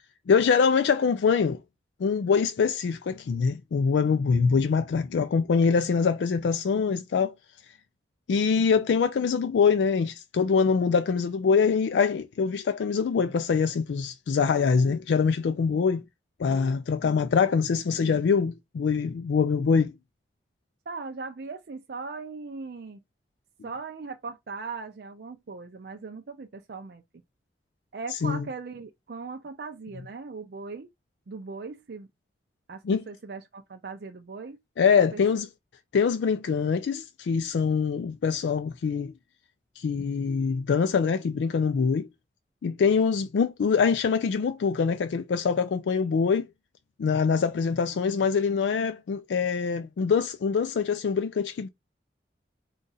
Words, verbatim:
Eu geralmente acompanho um boi específico aqui, né? Um boi é meu boi, um boi de matraca. Eu acompanho ele assim nas apresentações e tal. E eu tenho uma camisa do boi, né? A gente, todo ano muda a camisa do boi, aí, aí eu visto a camisa do boi para sair assim pros, pros arraiais, né? Geralmente eu tô com boi para trocar a matraca. Não sei se você já viu, boi, boa meu boi. Tá, já vi assim, só em só em reportagem, alguma coisa, mas eu nunca vi pessoalmente. É com Sim. aquele, com uma fantasia, né? O boi, do boi, se as E- pessoas se vestem com a fantasia do boi, É, tem específico. os, tem os brincantes, que são o pessoal que, que dança, né? Que brinca no boi. E tem os, mu- a gente chama aqui de mutuca, né? Que é aquele pessoal que acompanha o boi na- nas apresentações, mas ele não é, é um, dan- um dançante, assim, um brincante que